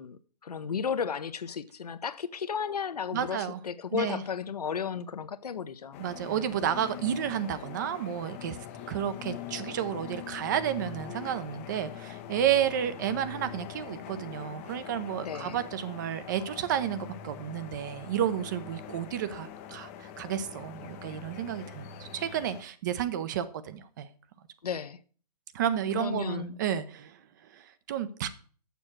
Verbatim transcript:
그런 위로를 많이 줄 수 있지만 "딱히 필요하냐?"라고 물었을 맞아요. 때 그걸 네. 답하기 좀 어려운 그런 카테고리죠. 맞아요. 어디 뭐 나가서 일을 한다거나 뭐 이렇게 그렇게 주기적으로 어디를 가야 되면은 상관없는데 애를 애만 하나 그냥 키우고 있거든요. 그러니까 뭐 네. 가봤자 정말 애 쫓아다니는 것밖에 없는데 이런 옷을 뭐 입고 어디를 가, 가 가겠어. 그러니까 이런 생각이 드는 거죠. 최근에 이제 산 게 옷이었거든요. 예. 그래가지고 네. 그러면 이런 거는 그러면 예. 좀 탁